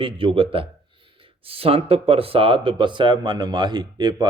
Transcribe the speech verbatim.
ਜੁਗਤ ਹੈ। ਸੰਤ ਪ੍ਰਸਾਦ ਬਸੈ ਮਨ ਮਾਹੀ। ਇਹ